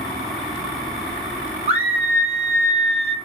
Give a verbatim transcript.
(no speech)